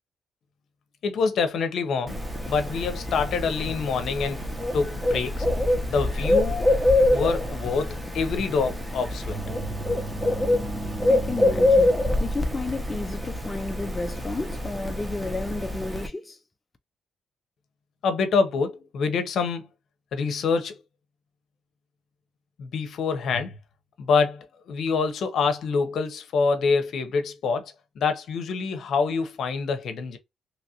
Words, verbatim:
It was definitely warm, but we have started early in morning and took breaks. The view were worth every drop of sweat. I can imagine. Did you find it easy to find good restaurants or did you rely on recommendations? A bit of both. We did some research beforehand, but we also asked locals for their favorite spots. That's usually how you find the hidden gem.